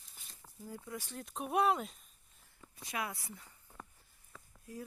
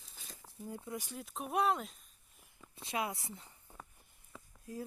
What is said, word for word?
не прослідкували вчасно.